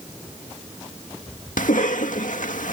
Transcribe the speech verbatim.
(no speech)